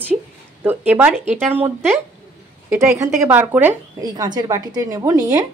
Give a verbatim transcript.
তো এবার এটার মধ্যে এটা এখান থেকে বার করে এই কাঁচের বাটিতে নেব, নিয়ে